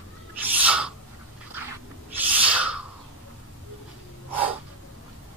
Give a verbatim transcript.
(no speech)